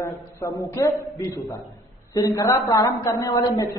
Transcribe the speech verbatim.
समूह के बीच होता है। श्रृंखला प्रारंभ करने वाले